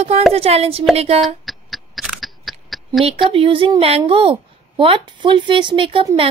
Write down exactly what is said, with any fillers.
तो कौन सा चैलेंज मिलेगा? Makeup using mango. What? Full face makeup mango